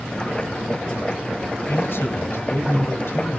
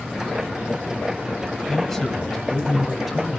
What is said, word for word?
Answer that within the time.